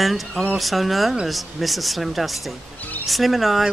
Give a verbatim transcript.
And I'm also known as Missus Slim Dusty. Slim and I